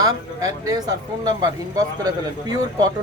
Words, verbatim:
নাম, অ্যাড্রেস আর phone number inbox করে ফেলেন। Pure cotton